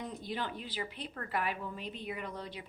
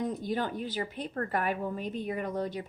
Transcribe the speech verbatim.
you don't use your paper guide, well, maybe you're going to load your